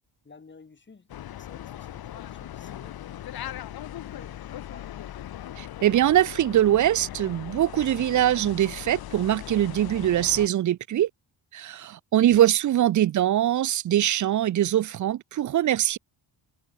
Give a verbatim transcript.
L'Amérique du Sud, ça Eh bien, en Afrique de l'Ouest, beaucoup de villages ont des fêtes pour marquer le début de la saison des pluies. On y voit souvent des danses, des chants et des offrandes pour remercier.